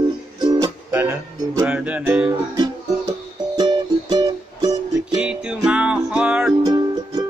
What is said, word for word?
The key to my heart